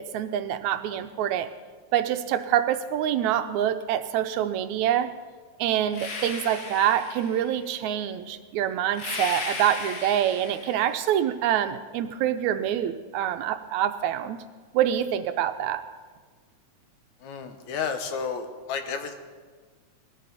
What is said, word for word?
something that might be important, but just to purposefully not look at social media and things like that can really change your mindset about your day, and it can actually um, improve your mood, um, I, I've found. What do you think about that? Mm, yeah, so like every